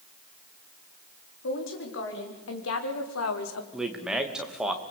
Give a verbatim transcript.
Go into the garden and gather the flowers of Lig Magta fought